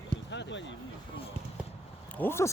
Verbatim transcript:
없어.